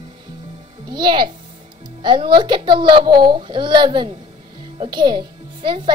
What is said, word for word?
Yes, and look at the level eleven. Okay, since I